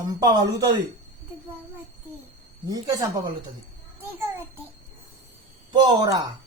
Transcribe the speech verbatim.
చంప వలుగుతుంది, నీకే చంప వలుగుతుంది. పోరా.